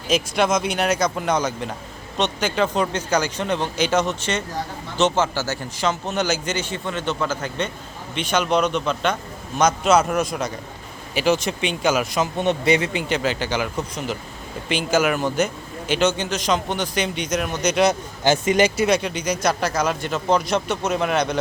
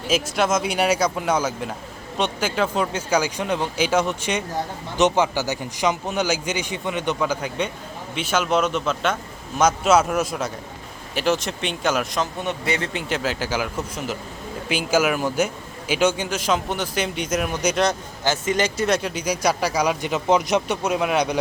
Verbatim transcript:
এক্সট্রাভাবে ইনারে কাপড় নেওয়া লাগবে না, প্রত্যেকটা ফোর পিস কালেকশন। এবং এটা হচ্ছে দোপাট্টা, দেখেন সম্পূর্ণ লাক্সারি শিফনের দোপাট্টা থাকবে, বিশাল বড় দোপাট্টা, মাত্র আঠারোশো টাকায়। এটা হচ্ছে পিঙ্ক কালার, সম্পূর্ণ বেবি পিঙ্ক টাইপের একটা কালার, খুব সুন্দর পিঙ্ক কালারের মধ্যে। এটাও কিন্তু সম্পূর্ণ সেম ডিজাইনের মধ্যে, এটা সিলেক্টিভ একটা ডিজাইন, চারটা কালার, যেটা পর্যাপ্ত পরিমাণের অ্যাভেলেবল